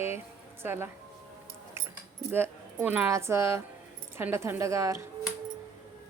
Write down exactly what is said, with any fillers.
चला ग उन्हाळ्याचं थंड थंडगार